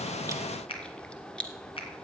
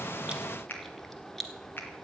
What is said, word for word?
(no speech)